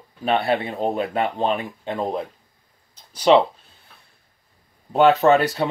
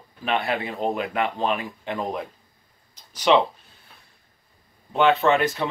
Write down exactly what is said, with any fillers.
not having an OLED, not wanting an OLED. So, Black Friday's coming